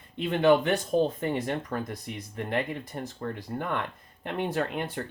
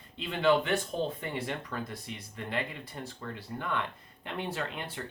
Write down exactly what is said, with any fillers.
Even though this whole thing is in parentheses, the negative ten squared is not, that means our answer